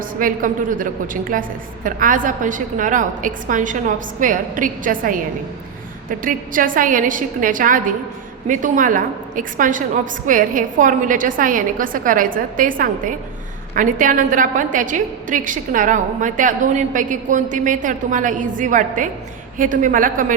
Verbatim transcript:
Welcome to Rudra coaching classes. तर आज आपण शिकणार आहोत एक्सपान्शन ऑफ स्क्वेअर ट्रिकच्या साह्याने. तर ट्रिकच्या साह्याने शिकण्याच्या आधी मी तुम्हाला एक्सपान्शन ऑफ स्क्वेअर हे फॉर्म्युल्याच्या साह्याने कसं करायचं ते सांगते आणि त्यानंतर आपण त्याची ट्रिक शिकणार आहोत. मग त्या दोन्हींपैकी कोणती मेथड तुम्हाला इझी वाटते हे तुम्ही मला कमेंट